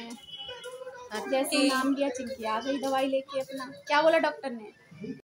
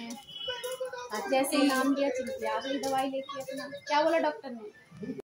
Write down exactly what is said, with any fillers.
जैसे नाम लिया चिंकी आ गई दवाई लेके अपना। क्या बोला डॉक्टर ने?